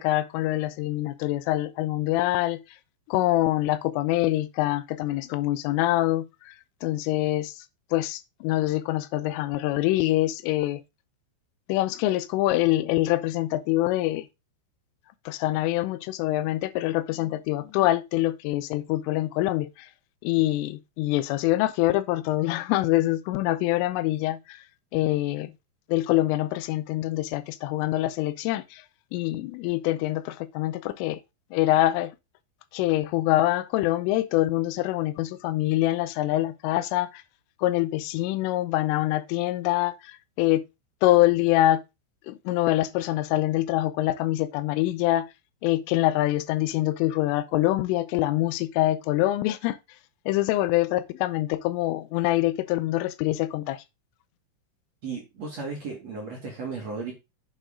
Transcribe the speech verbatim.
acá con lo de las eliminatorias al, al Mundial, con la Copa América, que también estuvo muy sonado. Entonces, pues, no sé si conozcas de James Rodríguez. eh, digamos que él es como el, el representativo de, pues han habido muchos obviamente, pero el representativo actual de lo que es el fútbol en Colombia. Y, y eso ha sido una fiebre por todos lados, eso es como una fiebre amarilla eh, del colombiano presente en donde sea que está jugando la selección. Y, y te entiendo perfectamente porque era que jugaba Colombia y todo el mundo se reúne con su familia en la sala de la casa, con el vecino, van a una tienda, eh, todo el día uno ve a las personas salen del trabajo con la camiseta amarilla, eh, que en la radio están diciendo que hoy juega Colombia, que la música de Colombia, eso se vuelve prácticamente como un aire que todo el mundo respira y se contagia. Y vos sabés que nombraste a James Rodríguez